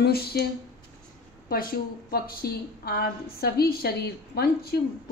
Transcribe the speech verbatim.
मनुष्य, पशु, पक्षी आदि सभी शरीर पंच